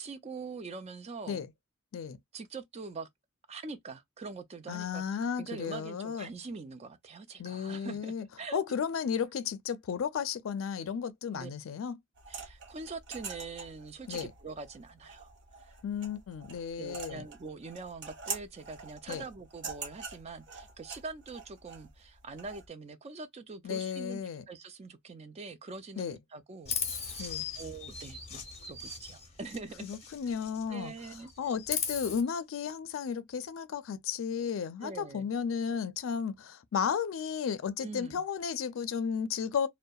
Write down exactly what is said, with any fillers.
치고 이러면서 네. 네. 직접 또 막 하니까 그런 것들도 하니까 아 굉장히 음악에 좀 그래요? 관심이 있는 것 같아요 제가. 네. 어 그러면 이렇게 직접 보러 가시거나 이런 것도 네. 많으세요? 콘서트는 솔직히 네. 보러 가진 않아요. 음 네. 네. 그냥 뭐 유명한 것들 제가 그냥 네. 찾아보고 뭘 하지만 그 시간도 쪼금 안 나기 때문에 콘서트도 볼 수 있는 기회가 네. 있었으면 좋겠는데 그러지는 네. 못하고 네. 어 네. 뭐 그러고 있지요. 그렇군요. 네. 어 어쨌든 음악이 항상 이렇게 생활과 같이 하다 네. 보면은 참 마음이 어쨌든 음. 평온해지고 좀 즐겁